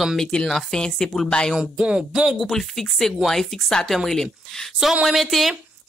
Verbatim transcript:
mettre dans fin c'est pour le bailler un bon bon goût pour le fixer goût et fixateur m'rele. So moi mettez